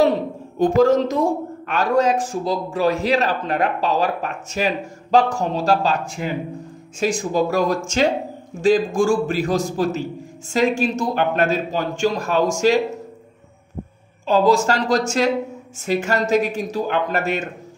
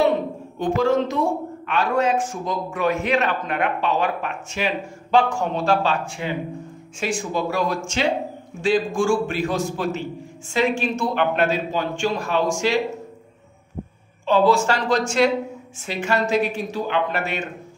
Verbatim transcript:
উপরন্তু আরও এক শুভগ্রহের আপনারা পাওয়ার পাচ্ছেন বা ক্ষমতা পাচ্ছেন। সেই শুভগ্রহ হচ্ছে দেবগুরু বৃহস্পতি। সে কিন্তু আপনাদের পঞ্চম হাউসে অবস্থান করছে। সেখান থেকে কিন্তু আপনাদের